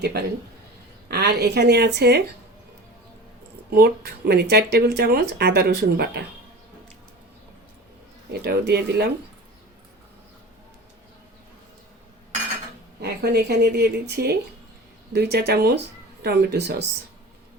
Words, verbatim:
দিতে পারেন। আর এখানে আছে মোট মানে চার টেবিল চামচ আদা রসুন বাটা, এটাও দিয়ে দিলাম। এখন এখানে দিয়ে দিচ্ছি দুই চা চামচ টমেটো সস,